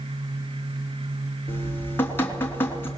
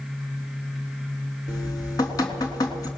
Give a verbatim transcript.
(no speech)